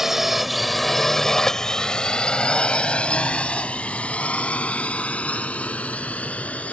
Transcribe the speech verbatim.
(no speech)